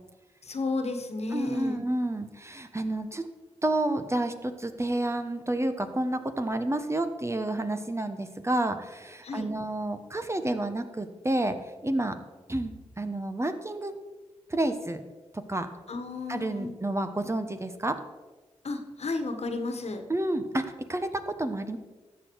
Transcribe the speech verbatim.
そうですね。うんうんうん。あの、ちょっと、じゃあ一つ提案というか、こんなこともありますよっていう話なんですが、あはい。の、カフェではなくて、今、あの、ワーキングプレイスとかああるのはご存知ですか？あ、はい、わかります。うん。あ、行かれたこともあり